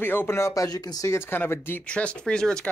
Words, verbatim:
We open it up, as you can see, it's kind of a deep chest freezer. It's got